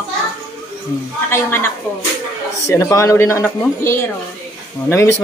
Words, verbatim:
Hmm. Saka yung anak ko. Si ano pangalan ulit ng anak mo? Jero. Oh, namimiss